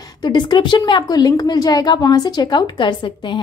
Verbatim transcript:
तो डिस्क्रिप्शन में आपको लिंक मिल जाएगा, वहां से चेकआउट कर सकते हैं।